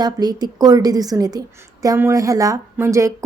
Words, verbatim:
आपली ती कोरडी दिसून येते. त्यामुळे ह्याला म्हणजे